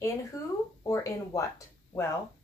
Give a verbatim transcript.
In who or in what? Well,